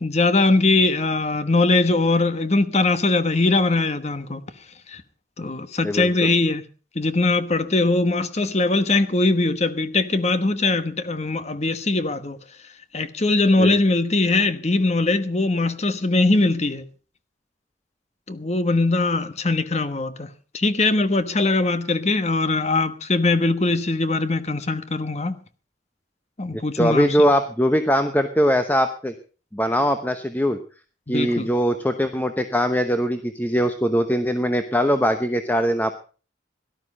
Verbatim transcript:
ज्यादा उनकी नॉलेज और एकदम तरासा जाता है, हीरा बनाया जाता है उनको। तो जी सच्चाई तो बिल्कुल। यही है कि जितना आप पढ़ते हो मास्टर्स लेवल, चाहे कोई भी हो, चाहे बीटेक के बाद हो चाहे बीएससी के बाद हो, एक्चुअल जो जी नॉलेज मिलती है, डीप नॉलेज, वो मास्टर्स में ही मिलती है। तो वो बंदा अच्छा निखरा हुआ होता है। ठीक है, मेरे को अच्छा लगा बात करके, और आपसे मैं बिल्कुल इस चीज के बारे में कंसल्ट करूंगा, जी। तो पूछूंगा अभी जो आपसे। आप जो भी काम करते हो ऐसा आप बनाओ अपना शेड्यूल कि बिल्कुल। जो छोटे मोटे काम या जरूरी की चीजें उसको दो तीन दिन में निपटा लो, बाकी के चार दिन आप